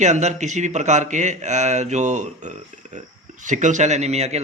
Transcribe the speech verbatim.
के अंदर किसी भी प्रकार के जो सिकल सेल एनीमिया के